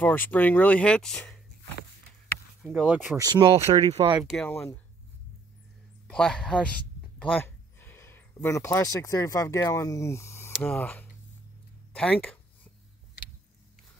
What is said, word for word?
before spring really hits, I'm gonna look for a small thirty-five gallon plastic, pla I'm in a plastic thirty-five gallon uh, tank.